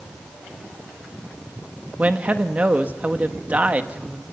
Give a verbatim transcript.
When heaven knows I would have died to